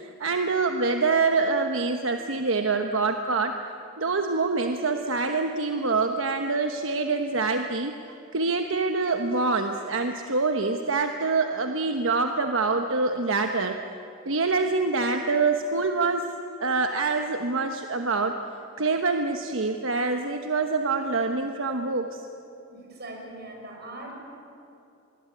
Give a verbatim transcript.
And uh, whether uh, we succeeded or got caught, those moments of silent teamwork and uh, shared anxiety created uh, bonds and stories that uh, we laughed about uh, later, realizing that uh, school was uh, as much about clever mischief as it was about learning from books. Exactly, and I